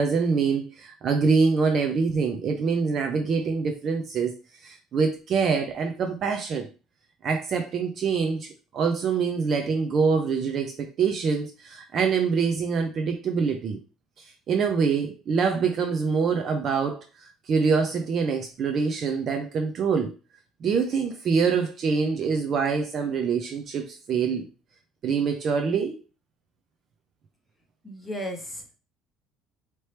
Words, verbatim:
doesn't mean agreeing on everything. It means navigating differences with care and compassion. Accepting change also means letting go of rigid expectations and embracing unpredictability. In a way, love becomes more about curiosity and exploration than control. Do you think fear of change is why some relationships fail prematurely? Yes,